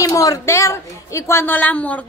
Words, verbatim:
y morder, y cuando la mordí